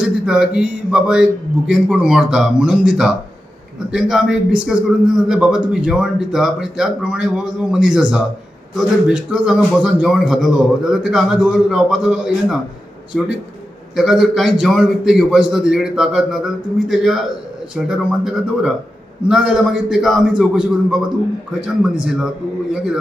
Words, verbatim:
दिता की बाबा एक भुकेन कोण मरता म्हणून दिता तांकां आमी डिस्कस करून सांगले बाबा तुमी जेवण दिता पण त्याच प्रमाणे हो जो मनीस आसा तो जर बेश्टोच हांगा बसून जेवण खातलो जाल्यार ताका हांगा दवरून रावपाचो हें ना शेवटी ताका जर कांय जेवण विकतें घेवपाचें सुद्दां तेजे कडेन ताकद ना जाल्यार तुमी तेज्या शेल्टर रुमान ताका दवरा ना जाल्यार मागीर ताका आमी चवकशी करून बाबा तूं खंयच्यान मनीस येयला तूं हें कित्याक